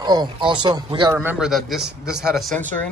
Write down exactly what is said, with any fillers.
Oh, also, we gotta remember that this this had a sensor in